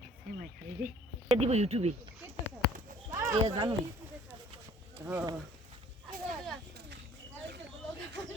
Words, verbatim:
সেমাই খাই রে এ দিব ইউটিউবে এ জানো হ্যাঁ